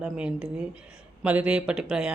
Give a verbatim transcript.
ఏంటిది, మరి రేపటి ప్రయాణం